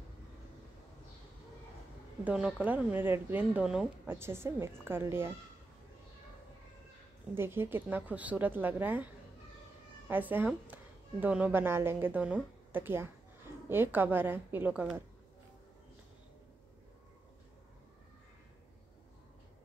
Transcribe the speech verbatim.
दोनों कलर हमने red green दोनों अच्छे से मिक्स कर लिया। देखिए कितना खूबसूरत लग रहा है। ऐसे हम दोनों बना लेंगे, दोनों तकिया। ये कवर है, पिलो कवर।